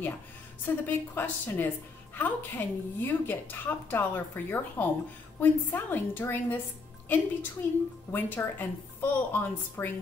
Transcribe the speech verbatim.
Yeah. So the big question is, how can you get top dollar for your home when selling during this in between winter and full on spring